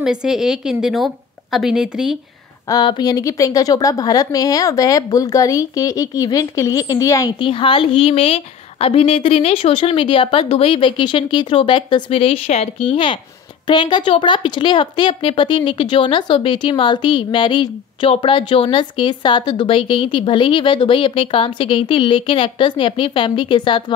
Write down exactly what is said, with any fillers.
में से एक इन दिनों अभिनेत्री यानी कि प्रियंका चोपड़ा भारत में है और वह बुल्गारी के एक इवेंट के लिए इंडिया आई थी। हाल ही में अभिनेत्री ने सोशल मीडिया पर दुबई वेकेशन की थ्रोबैक तस्वीरें शेयर की हैं। प्रियंका चोपड़ा पिछले हफ्ते अपने पति निक जोनस और बेटी मालती मैरी चोपड़ा जोनस के साथ दुबई गई थी। भले ही वह दुबई अपने काम से गई थी, लेकिन एक्ट्रेस ने अपनी फैमिली के साथ